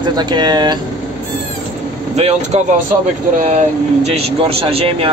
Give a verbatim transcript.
Te takie wyjątkowe osoby, które gdzieś gorsza ziemia,